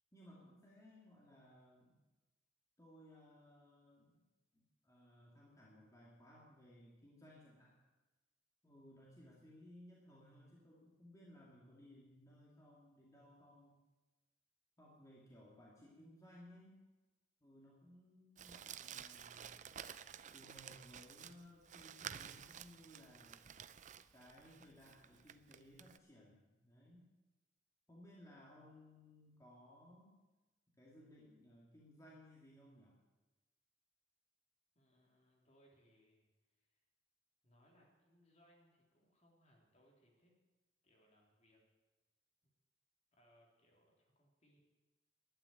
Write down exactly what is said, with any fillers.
nhưng mà cũng sẽ gọi là tôi ờ, ờ, tham khảo một vài khóa học về kinh doanh chẳng hạn. Ừ, đó chỉ là suy nghĩ nhất thời thôi chứ tôi cũng không biết là mình có đi đến nơi không, đến đâu không. Học về kiểu quản trị kinh doanh ấy. Ừ, nó cũng gọi là phù hợp với ờ, xu thế cũng như là cái thời đại kinh tế phát triển đấy. Không biết là ông có cái dự định ờ, kinh doanh hay gì không nhỉ? Ừm, tôi thì nói là kinh doanh thì cũng không hẳn, tôi thì thích kiểu làm việc ờ, kiểu ở trong công ty.